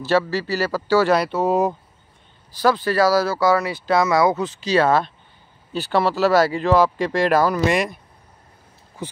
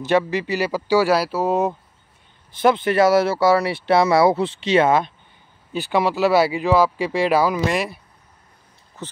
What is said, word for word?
जब भी पीले पत्ते हो जाएं तो सबसे ज़्यादा जो कारण स्टेम है वो खुश्की है। इसका मतलब है कि जो आपके पेड़ हैं उनमें